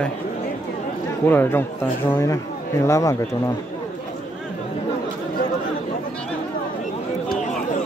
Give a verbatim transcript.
cú là rồng tài rồi nè mình lá vàng cái chỗ nào